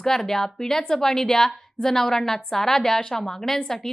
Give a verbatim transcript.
रोजगार द्या, पिण्याचं पाणी द्या, जनावरांना चारा द्या अशा मागण्यांसाठी